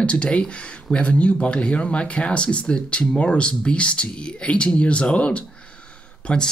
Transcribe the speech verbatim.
Today we have a new bottle here on my cask. It's the Timorous Beastie, eighteen years old, zero point